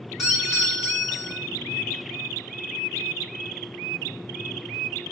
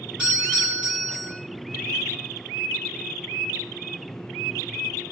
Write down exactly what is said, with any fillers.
(no speech)